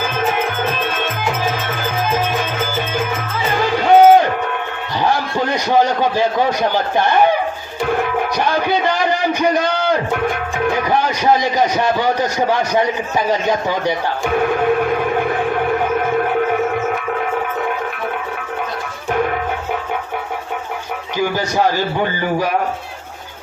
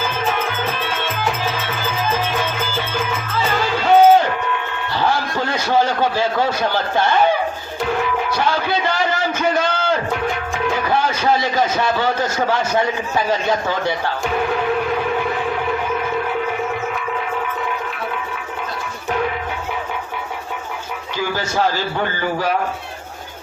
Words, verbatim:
हम पुलिस वालों को बेवकूफ समझता है। चौकीदार राम सिंगार देखा साले का साबुत, उसके बाद साले की टंगरिया तोड़ देता। क्यों बे सारे बुल्लूगा